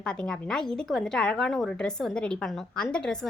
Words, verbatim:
பார்த்தீங்க அப்படின்னா இதுக்கு வந்துட்டு அழகான ஒரு ட்ரெஸ் வந்து ரெடி பண்ணணும். அந்த ட்ரெஸ்